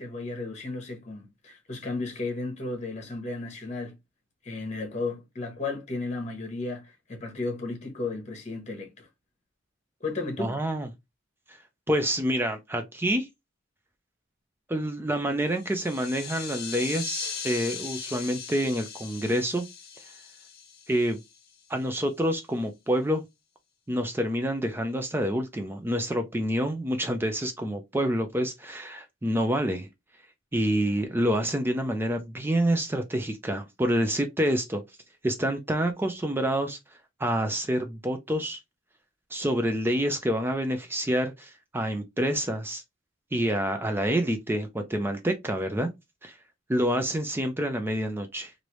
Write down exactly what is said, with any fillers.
se vaya reduciéndose con los cambios que hay dentro de la Asamblea Nacional en el Ecuador, la cual tiene la mayoría el partido político del presidente electo. Cuéntame tú. Ah, pues mira, aquí la manera en que se manejan las leyes, eh, usualmente en el Congreso, eh, a nosotros como pueblo nos terminan dejando hasta de último. Nuestra opinión muchas veces como pueblo pues no vale y lo hacen de una manera bien estratégica. Por decirte esto, están tan acostumbrados a hacer votos sobre leyes que van a beneficiar a empresas y a, a la élite guatemalteca, ¿verdad? Lo hacen siempre a la medianoche.